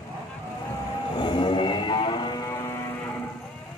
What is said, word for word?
(no speech)